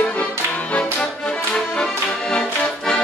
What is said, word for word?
(no speech)